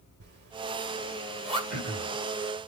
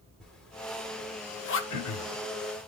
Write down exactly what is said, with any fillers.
(no speech)